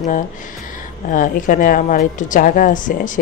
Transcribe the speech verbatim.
না এখানে আমার একটু জায়গা আছে।